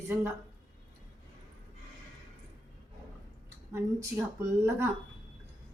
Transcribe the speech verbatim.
నిజంగా మంచిగా పుల్లగా